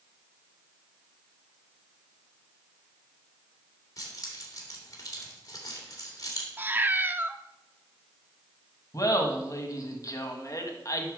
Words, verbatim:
Well, ladies and gentlemen, I